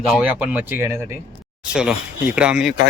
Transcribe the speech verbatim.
जाऊया आपण मच्छी घेण्यासाठी. चलो इकडं आम्ही काय